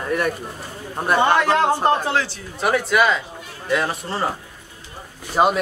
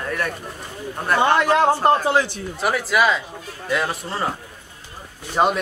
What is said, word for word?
ए राख लो हमरा हां यार हम तो चलै छी चलै छै ए सुनू ना जाओ